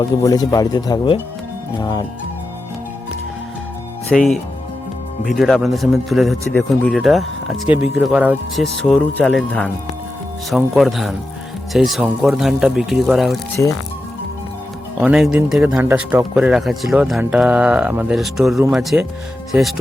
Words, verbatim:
ওকে বলেছে বাড়িতে থাকবে, আর সেই ভিডিওটা আপনাদের সামনে তুলে ধরছি। দেখুন ভিডিওটা। আজকে বিক্রি করা হচ্ছে সরু চালের ধান, শঙ্কর ধান। সেই শঙ্কর ধানটা বিক্রি করা হচ্ছে। অনেক দিন থেকে ধানটা স্টক করে রাখা ছিল। ধানটা আমাদের স্টোর রুম আছে, সেই